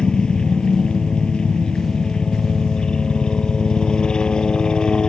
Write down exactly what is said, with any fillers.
(no speech)